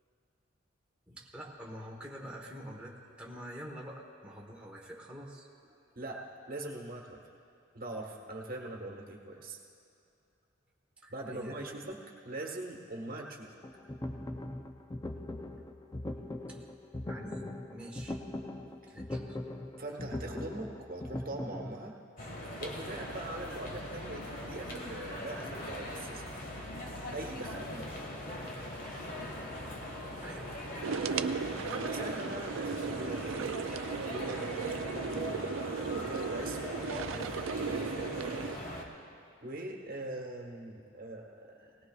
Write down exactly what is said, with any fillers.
لا، ما هو كده بقى في مقابلات. طب ما يلا بقى، ما هو ابوها وافق خلاص. لا، لازم امها توافق. ده عرف، انا فاهم، انا بقول لك ايه كويس. بعد ما ابوها هي يشوفك لازم امها تشوفك. يعني ماشي، اللي تشوفه. فانت هتاخد امك وهتروح تقعد مع امها، واتفاقك بقى على المقابله التانيه دي دي اهم حاجه، ده اهم حاجه في السيستم. اي حاجه. ساعتها بقى هتاخد منهم الايه، الرسمي اللي هو الحاجات اللي اتفقنا فيها. و آم، آه،